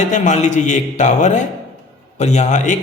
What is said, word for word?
मान लीजिए ये एक टावर है और यहाँ एक